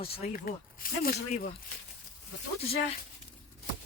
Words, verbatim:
Неможливо, неможливо. Бо тут вже